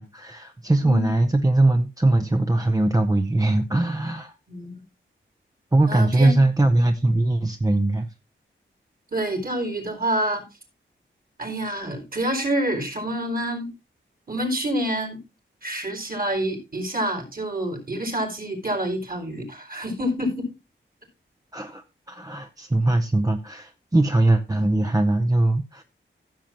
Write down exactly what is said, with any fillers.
其实我来这边这么这么久都还没有钓过鱼，嗯，不过感觉就呃天，是钓鱼还挺有意思的，应该。对，钓鱼的话，哎呀，主要是什么呢？我们去年实习了一一下，就一个夏季钓了一条鱼。行吧，行吧，一条也很厉害了，就